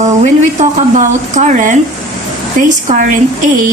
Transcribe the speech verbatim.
When we talk about current, phase current A